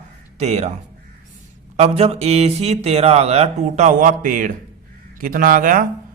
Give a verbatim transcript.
तेरह। अब जब ए सी तेरह आ गया, टूटा हुआ पेड़ कितना आ गया,